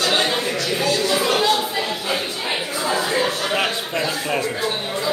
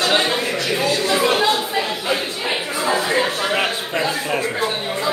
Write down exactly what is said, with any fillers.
That's very pleasant.